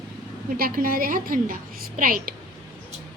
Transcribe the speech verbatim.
टाकणार आहे हा थंडा स्प्राईट.